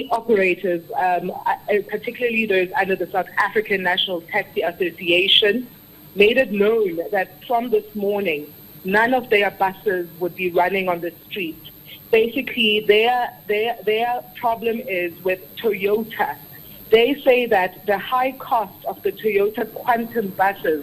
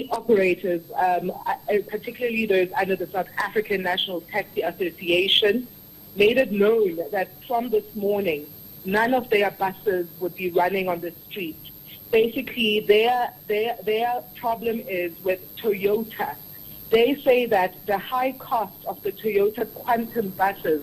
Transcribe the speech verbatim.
operators, um, particularly those under the South African National Taxi Association, made it known that from this morning, none of their buses would be running on the street. Basically, their, their, their problem is with Toyota. They say that the high cost of the Toyota Quantum buses